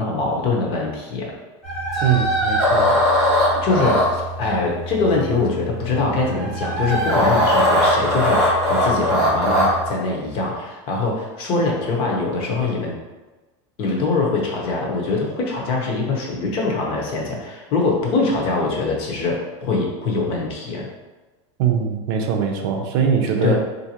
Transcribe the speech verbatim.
矛盾的问题。嗯，没错，就是，哎，这个问题我觉得不知道该怎么讲，就是不管你是和谁，就是和自己爸爸妈妈在那一样，然后说两句话，有的时候你们你们都是会吵架的，我觉得会吵架是一个属于正常的现象。如果不会吵架，我觉得其实会会有问题。嗯，没错没错。所以你觉对。得